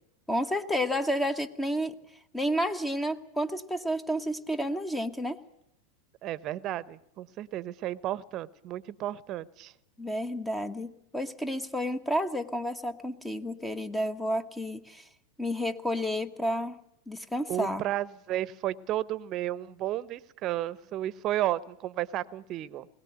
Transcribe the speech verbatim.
Com certeza, às vezes a gente nem, nem imagina quantas pessoas estão se inspirando na gente, né? É verdade, com certeza. Isso é importante, muito importante. Verdade. Pois, Cris, foi um prazer conversar contigo, querida. Eu vou aqui me recolher para O descansar. prazer foi todo meu. Um bom descanso e foi ótimo conversar contigo.